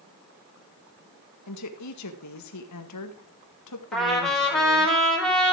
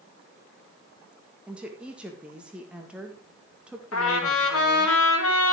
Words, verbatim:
Into each of these he entered, took the name of